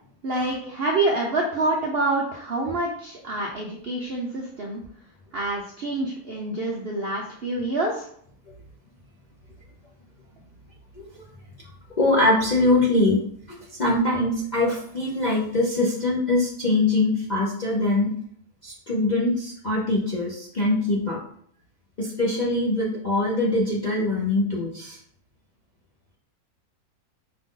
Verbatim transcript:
Like, have you ever thought about how much our education system has changed in just the last few years? Oh, absolutely. Sometimes I feel like the system is changing faster than students or teachers can keep up, especially with all the digital learning tools.